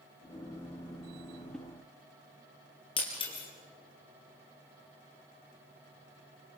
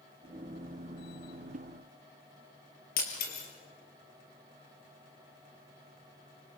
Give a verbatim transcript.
(no speech)